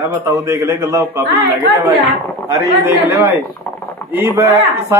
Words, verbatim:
बताओ देख ले गला काफी लगे भाई। अरे देख ले भाई